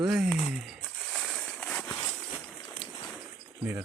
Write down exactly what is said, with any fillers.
เฮ้ยนี่แหละ